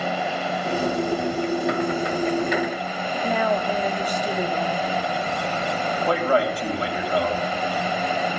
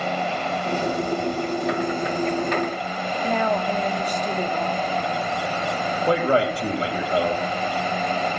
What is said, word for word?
Now I am the city one. Quite right, Juliet Patel.